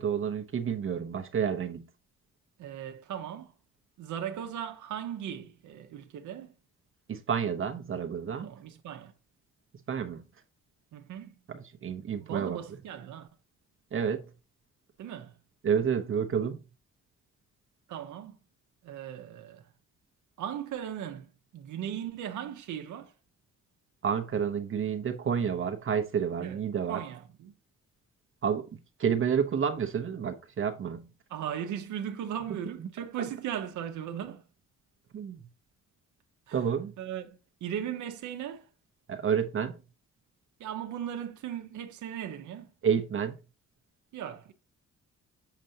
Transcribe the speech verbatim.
olan ülkeyi bilmiyorum. Başka yerden git. Ee, tamam. Zaragoza hangi e, ülkede? İspanya'da, Zaragoza. Tamam, İspanya. İspanya mı? Hı hı. Kardeşim, in- Bana infoya da bak be. basit geldi ha. Evet. Değil mi? Evet evet bir bakalım. Tamam. Ee, Ankara'nın güneyinde hangi şehir var? Ankara'nın güneyinde Konya var, Kayseri var, Evet, Niğde var. Konya. Abi, kelimeleri kullanmıyorsun değil mi? Bak şey yapma. Hayır, hiçbirini kullanmıyorum. Çok basit geldi sadece bana. Tamam. Ee, İrem'in mesleği ne? E, öğretmen, Ya ama bunların tüm hepsine ne deniyor? eğitmen, Yok.